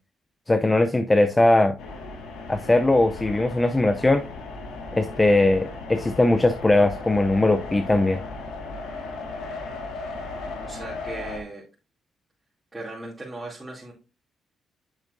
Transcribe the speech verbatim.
O sea, que no les interesa hacerlo o si vivimos una simulación, este, existen muchas pruebas como el número pi también. O sea, que, que realmente no es una simulación.